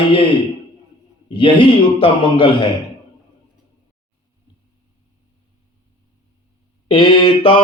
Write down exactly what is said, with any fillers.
ये यही उत्तम मंगल है। एता